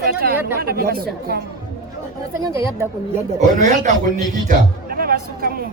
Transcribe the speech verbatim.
Ono yadda kunnikita.